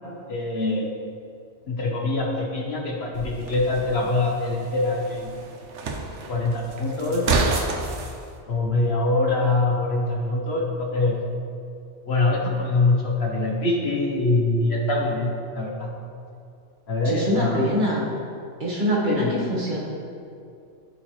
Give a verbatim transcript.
eh, entre comillas, pequeña, que en bicicleta te la puedo hacer entera en cuarenta minutos, o media hora, cuarenta minutos. Entonces, bueno, ahora están poniendo muchos carriles bici y está muy bien, la verdad. La verdad Sí, es es que una está muy bien. pena. Es una pena que funcione